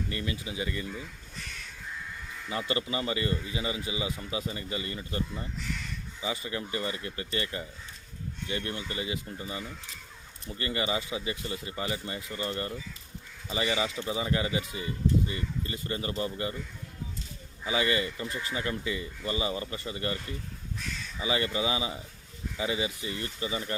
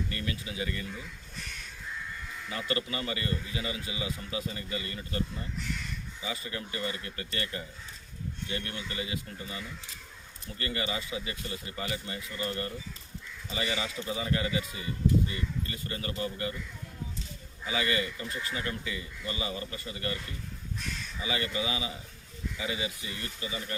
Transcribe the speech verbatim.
నియమించడం జరిగింది. నా తరపున మరియు విజయనగరం జిల్లా సమతా సైనిక దళ యూనిట్ తరపున రాష్ట్ర కమిటీ వారికి ప్రత్యేక జైభీములు తెలియజేసుకుంటున్నాను. ముఖ్యంగా రాష్ట్ర అధ్యక్షులు శ్రీ పాలెటి మహేశ్వరరావు గారు, అలాగే రాష్ట్ర ప్రధాన కార్యదర్శి శ్రీ పిల్లి సురేంద్రబాబు గారు, అలాగే క్రమశిక్షణ కమిటీ వల్ల వరప్రసాద్ గారికి, అలాగే ప్రధాన కార్యదర్శి యూత్ ప్రధాన